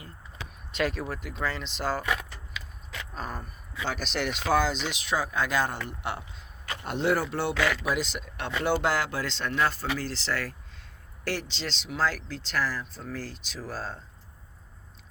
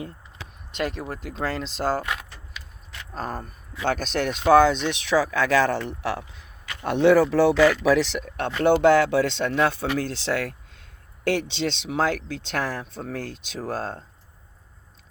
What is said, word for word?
take it with a grain of salt. Um, like I said, as far as this truck, I got a, a, a little blowback, but it's a, a blowback, but it's enough for me to say it just might be time for me to uh,